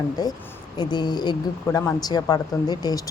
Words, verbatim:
అంటే ఇది ఎగ్ కూడా మంచిగా పడుతుంది, టేస్ట్